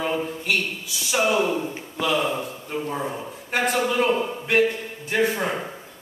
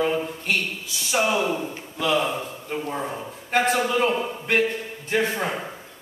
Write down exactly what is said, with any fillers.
He so loved the world. That's a little bit different.